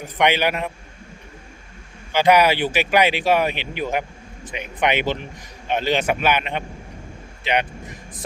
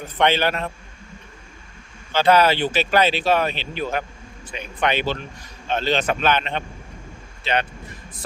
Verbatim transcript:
ไฟแล้วนะครับก็ถ้าอยู่ใกล้ๆนี่ก็เห็นอยู่ครับแสงไฟบนเรือสำราญนะครับจะ